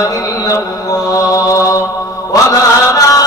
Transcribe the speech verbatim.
إلا الله وما